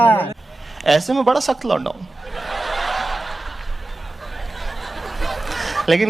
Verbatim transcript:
ऐसे में बड़ा सख्त लौंडा हूं, लेकिन